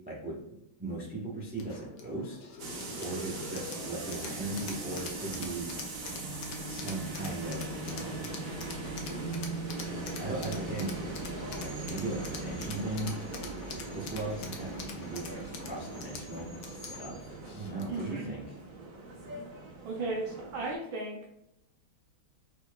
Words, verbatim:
like what most people perceive as a ghost, or is it just like an energy, or it could be some kind of, I don't know, again, maybe like a tension thing as well, some kind of like cross-dimensional stuff. I don't know, what do you think? Okay, so I think